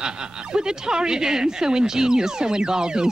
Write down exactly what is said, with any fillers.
With Atari games so ingenious, so involving,